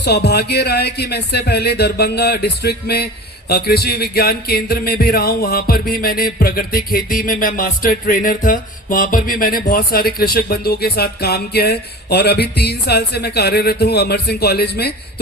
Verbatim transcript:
सौभाग्य रहा है कि मैं इससे पहले दरभंगा डिस्ट्रिक्ट में कृषि विज्ञान केंद्र में भी रहा हूँ। वहाँ पर भी मैंने प्राकृतिक खेती में मैं मास्टर ट्रेनर था। वहाँ पर भी मैंने बहुत सारे कृषक बंधुओं के साथ काम किया है और अभी तीन साल से मैं कार्यरत हूँ अमर सिंह कॉलेज में।